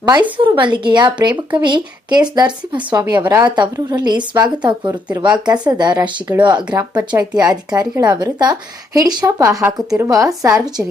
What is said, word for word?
ಮೈಸೂರು ಮಲ್ಲಿಗೆಯ ಪ್ರೇಮಕವಿ ಕೆಎಸ್ ನರಸಿಂಹಸ್ವಾಮಿ ಅವರ ತವರೂರಲ್ಲಿ ಸ್ವಾಗತ ಕೋರುತ್ತಿರುವ ಕಸದ ರಾಶಿಗಳು. ಗ್ರಾಮ ಪಂಚಾಯಿತಿ ಅಧಿಕಾರಿಗಳ ವಿರುದ್ಧ ಹಿಡಿಶಾಪ ಹಾಕುತ್ತಿರುವ ಸಾರ್ವಜನಿಕ